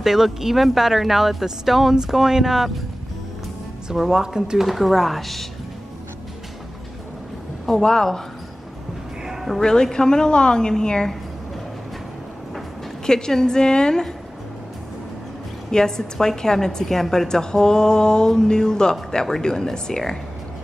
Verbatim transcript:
They look even better now that the stone's going up. So we're walking through the garage. Oh wow, we're really coming along in here. The kitchen's in. Yes, it's white cabinets again, but it's a whole new look that we're doing this year.